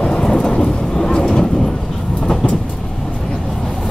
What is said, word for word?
(no speech)